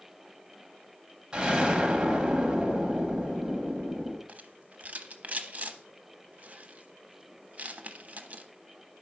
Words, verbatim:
(no speech)